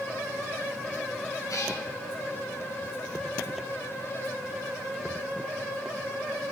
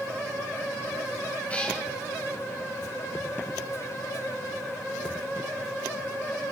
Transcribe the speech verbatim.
(no speech)